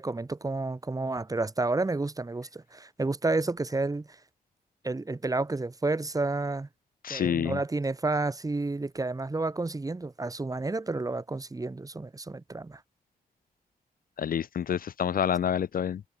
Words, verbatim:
comento cómo, cómo va, pero hasta ahora me gusta, me gusta. Me gusta eso que sea el, el, el pelado que se esfuerza, que no Sí, la tiene fácil, y que además lo va consiguiendo, a su manera, pero lo va consiguiendo, eso me, eso me trama. listo, entonces estamos hablando, hágale todo bien.